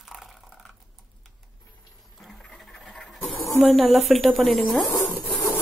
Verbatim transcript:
இந்த மாதிரி நல்லா ஃபில்டர் பண்ணிடுங்க.